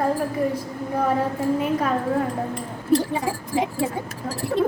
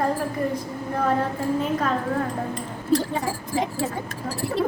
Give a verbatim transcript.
കളറൊക്കെ വെച്ചിട്ടുണ്ട്. ഓരോരുത്തരുടെയും കളർ കണ്ടോ.